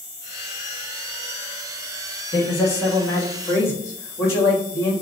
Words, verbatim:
They possess several magic phrases, which are like the